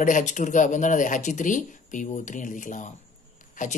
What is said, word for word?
H two இருக்கு, அப்போ வந்து அது ஹெச் த்ரீ பி ஓ த்ரீ எழுதிக்கலாம்.